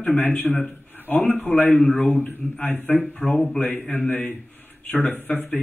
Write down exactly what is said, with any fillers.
To mention it, on the Coal Island Road, I think probably in the sort of fifty